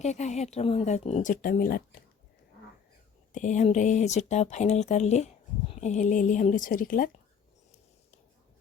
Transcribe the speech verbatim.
क्या है महंगा जूता मिलत ते हमरे जूता फाइनल कर लिए, ले ली हमरे छोरी के लग।